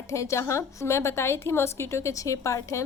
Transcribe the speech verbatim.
है, जहाँ मैं बताई थी मॉस्किटो के छह पार्ट हैं।